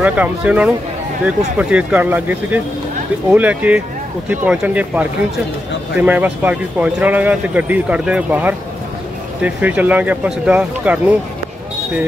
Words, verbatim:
काम से उन्होंने तो कुछ परचेज कर लग गए थे तो वो लैके उत्थे पहुँचणगे पार्किंग तो मैं बस पार्किंग पहुँचना वाला तो गड्डी कढ़दे बाहर तो फिर चलांगे आप सीधा घर नूं।